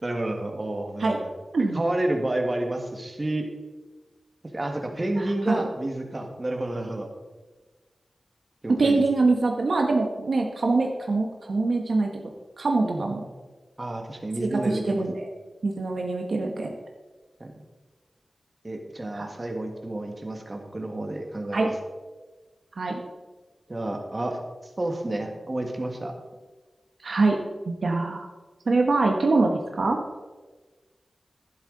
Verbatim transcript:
なるほど、なるほど。おー、なるほど。はい。で飼われる場合もありますし、確かに、あ、そっか、ペンギンがは水か。なるほど、なるほど。了い。ペンギンが解です。水だって、まあでもね、カモメ、カモ、カモメじゃないけど、カモとかうん。もああ、確かに水の上生活してるんに浮いてますね。で、水の上に浮いてるんで。はい。え、じゃあ、は最後一問いきますか。僕の方で考えはい。ます。はい。じゃあ、あ、そうですね。思いつきました。はい。じゃあ、それは生き物ですか？